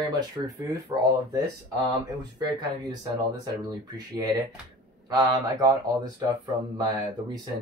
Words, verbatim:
very much for food for all of this. Um, it was very kind of you to send all this. I really appreciate it. Um, I got all this stuff from my the recent